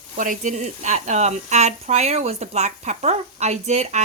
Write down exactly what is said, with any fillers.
What I didn't add, um, add prior was the black pepper. I did add